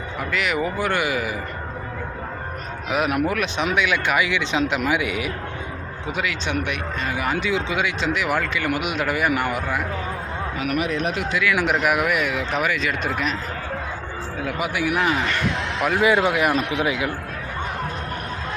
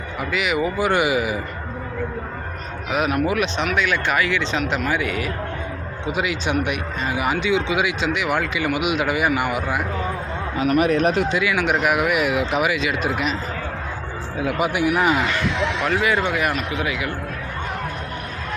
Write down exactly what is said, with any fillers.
அப்படியே ஒவ்வொரு, அதாவது நம்ம ஊரில் சந்தையில் காய்கறி சந்தை மாதிரி குதிரை சந்தை, அந்தியூர் குதிரை சந்தை வாழ்க்கையில் முதல் தடவையாக நான் வர்றேன். அந்த மாதிரி எல்லாத்துக்கும் தெரியணுங்கிறதுக்காகவே கவரேஜ் எடுத்திருக்கேன். இதில் பார்த்திங்கன்னா பல்வேறு வகையான குதிரைகள்,